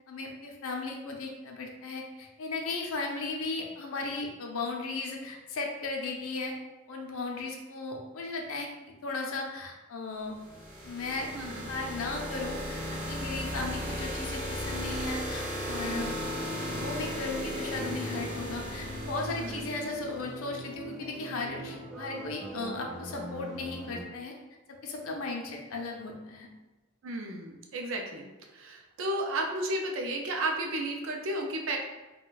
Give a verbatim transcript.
हमें अपनी फैमिली को देखना पड़ता है। कहीं न कहीं फैमिली भी हमारी अ, बाउंड्रीज़ सेट कर देती है। उन बाउंड्रीज़ को मुझे लगता है कि थोड़ा-सा अ, मैं अंगीकार ना करूँ कि मेरी फैमिली को जो चीज़ें पसंद नहीं हैं और वो मैं करूँगी तो शायद उन्हें हर्ट होगा। बहुत सारी चीज़ें ऐसा सो सोच लेती हूँ क्योंकि देखिए हर हर कोई अ, आपको सपोर्ट नहीं करता है। सबके सबका माइंडसेट अलग होता है। हुँ, एग्ज़ैक्टली। तो आप मुझे ये बताइए, क्या आप ये बिलीव करते हो कि पेट